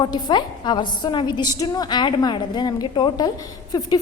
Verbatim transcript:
Forty five hours. So ನಾವು ಇದಿಷ್ಟನ್ನು add ಮಾಡಿದ್ರೆ ನಮಗೆ ಟೋಟಲ್ ಫಿಫ್ಟಿ